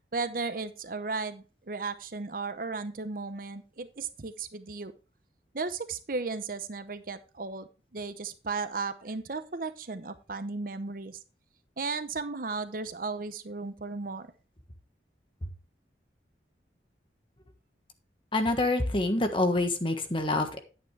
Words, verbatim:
Whether it's a ride reaction or a random moment, it sticks with you. Those experiences never get old. They just pile up into a collection of funny memories. And somehow there's always room for more. Another thing that always makes me laugh